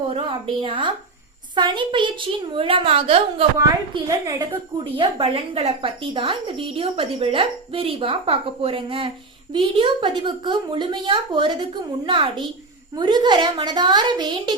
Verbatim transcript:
போறோம் அப்படின்னா சனி பயிற்சியின் மூலமாக உங்க வாழ்க்கையில நடக்கக்கூடிய பலன்களை பத்தி தான் இந்த வீடியோ பதிவுல விரிவா பார்க்க போறேங்க. வீடியோ பதிவுக்கு முழுமையா போறதுக்கு முன்னாடி முருகரை மனதார வேண்டி